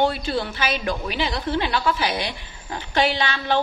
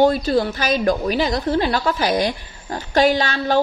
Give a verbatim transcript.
môi trường thay đổi này, các thứ này nó có thể cây lan lâu